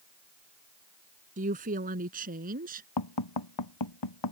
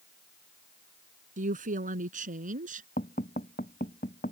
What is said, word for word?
Do you feel any change?